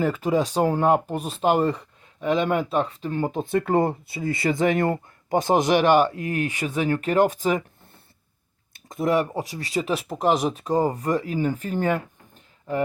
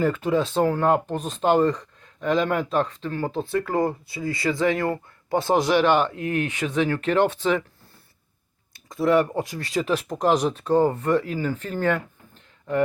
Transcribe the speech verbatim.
które są na pozostałych elementach w tym motocyklu, czyli siedzeniu pasażera i siedzeniu kierowcy, które oczywiście też pokażę, tylko w innym filmie.